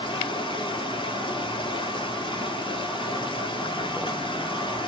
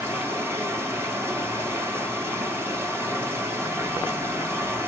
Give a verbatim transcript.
(no speech)